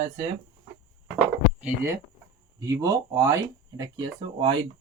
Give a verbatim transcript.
আছে এই যে ভিভো ওয়াই, এটা কি আছে ওয়াই